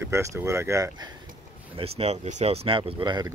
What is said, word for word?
the best of what I got. And they smell, they sell snappers, but I had to go